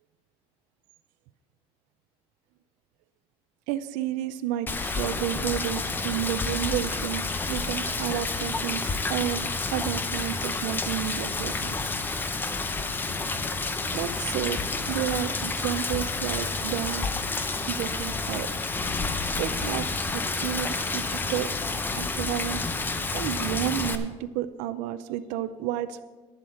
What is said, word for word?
A series might drop into it in between versions, weekend adaptations, or other kinds of multimedia projects. That said, there are examples like the Joker's House. It has excellent effects, drama, and won multiple awards without widespread